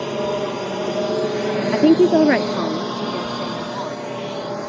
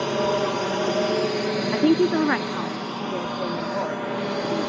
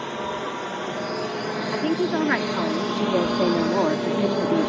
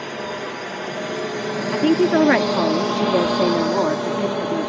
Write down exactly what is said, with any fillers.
I think he's on the right track to just say no more.